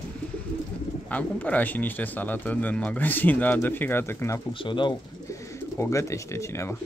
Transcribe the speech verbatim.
Am cumpărat și niște salată din magazin, dar de fiecare dată când apuc să o dau, o gătește cineva.